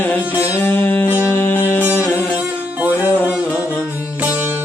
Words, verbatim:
Gece